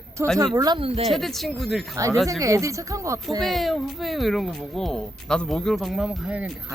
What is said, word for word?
저 잘 몰랐는데 최대 친구들이 다 아니, 와가지고 내 생각에 애들이 착한 것 같아. 후배예요 후배예요 이런 거 보고 나도 목요일 박람 한번 가야겠네.